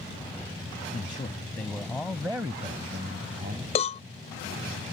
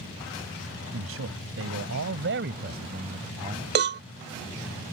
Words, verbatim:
I'm sure they were all very proud.